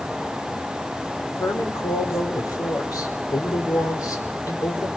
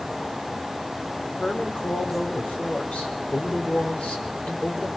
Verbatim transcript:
Herman crawled over the floors, over the walls, and over the